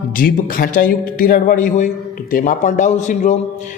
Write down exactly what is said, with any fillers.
જીભ ખાંચાયુક્ત તિરાડવાળી હોય તો તેમાં પણ ડાઉન સિન્ડ્રોમ,